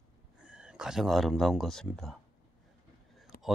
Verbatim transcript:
가장 아름다운 것 같습니다.